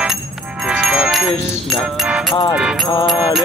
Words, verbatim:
Krishna Krishna, Hare Hare.